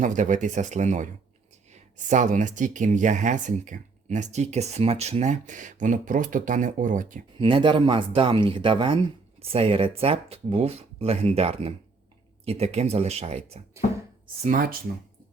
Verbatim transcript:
вдавитися слиною. Сало настільки м'ягесеньке, настільки смачне, воно просто тане у роті. Недарма з давніх давен цей рецепт був легендарним. І таким залишається. Смачно!